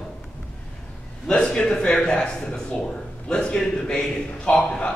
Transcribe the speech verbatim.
Let's get the Faircast to the floor. Let's get it debated, talked about.